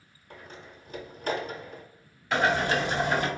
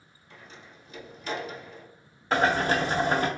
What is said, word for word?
(no speech)